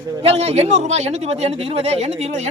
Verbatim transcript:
கேளுங்க. எண்ணூறு ரூபாய் எண்ணூத்தி பத்து எண்ணூத்தி இருபது எண்ணூத்தி இருபது